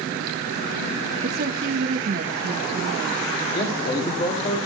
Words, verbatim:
Is there a few living in it? Yes, eighty-four.